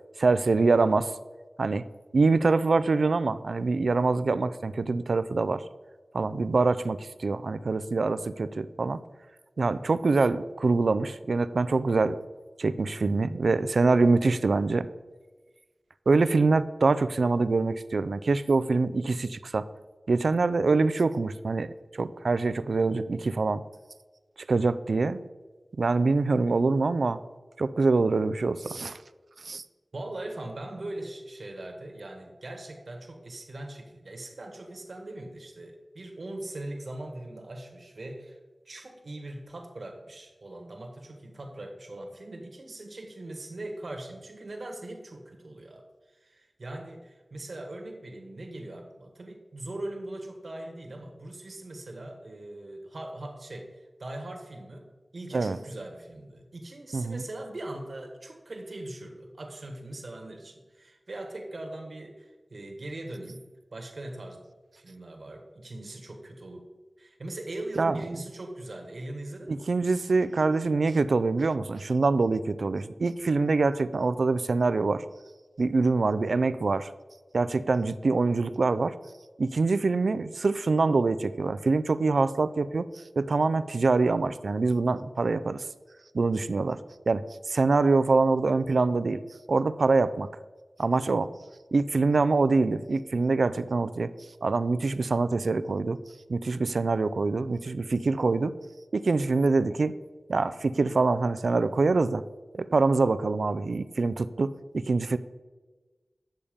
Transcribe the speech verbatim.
Serseri, yaramaz. Hani iyi bir tarafı var çocuğun ama hani bir yaramazlık yapmak isteyen kötü bir tarafı da var falan. Bir bar açmak istiyor. Hani karısıyla arası kötü falan. Yani çok güzel kurgulamış. Yönetmen çok güzel çekmiş filmi ve senaryo müthişti bence. Öyle filmler daha çok sinemada görmek istiyorum ben. Keşke o filmin ikisi çıksa. Geçenlerde öyle bir şey okumuştum. Hani çok her şey çok güzel olacak, iki falan çıkacak diye. Yani bilmiyorum olur mu ama çok güzel olur öyle bir şey olsa. Vallahi efendim ben böyle şeylerde yani gerçekten çok eskiden çekildi. Ya eskiden çok eskiden demeyeyim de işte bir on senelik zaman dilimini aşmış ve çok iyi bir tat bırakmış olan, damakta çok iyi tat bırakmış olan filmlerin ikincisinin çekilmesine karşıyım. Çünkü nedense hep çok kötü oluyor abi. Yani mesela örnek vereyim ne geliyor aklıma? Tabii Zor Ölüm buna çok dahil değil ama Bruce Willis'in mesela e, ha, ha, şey Die Hard filmi ilki çok Evet. güzel bir filmdi. Hı İkincisi hı. mesela bir anda çok kaliteyi düşürdü aksiyon filmi sevenler için. Veya tekrardan bir e, geriye döneyim. Başka ne tarz filmler var? İkincisi çok kötü olup. Ya mesela Alien'ın Ya birincisi çok güzeldi. Alien'ı izledin mi? ikincisi kardeşim niye kötü oluyor biliyor musun? Şundan dolayı kötü oluyor. Şimdi İlk filmde gerçekten ortada bir senaryo var. Bir ürün var, bir emek var. Gerçekten ciddi oyunculuklar var. İkinci filmi sırf şundan dolayı çekiyorlar. Film çok iyi hasılat yapıyor ve tamamen ticari amaçlı. Yani biz bundan para yaparız. Bunu düşünüyorlar. Yani senaryo falan orada ön planda değil. Orada para yapmak. Amaç o. İlk filmde ama o değildi. İlk filmde gerçekten ortaya adam müthiş bir sanat eseri koydu. Müthiş bir senaryo koydu. Müthiş bir fikir koydu. İkinci filmde dedi ki ya fikir falan hani senaryo koyarız da e, paramıza bakalım abi. İlk film tuttu. İkinci film